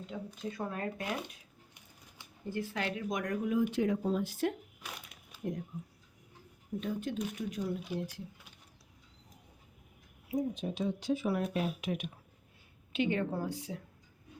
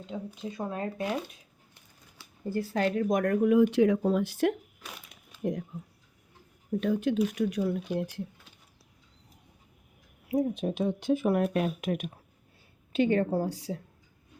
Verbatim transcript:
এটা হচ্ছে সোনার প্যান্ট, এই যে সাইডের বর্ডারগুলো হচ্ছে এরকম আসছে, এই দেখো এটা হচ্ছে দুষ্টুর জন্য কিনেছি, ঠিক আছে। এটা হচ্ছে সোনার প্যান্টটা, এটা ঠিক এরকম আসছে।